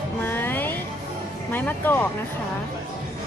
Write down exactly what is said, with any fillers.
ไม้ไม้มะกอกนะคะ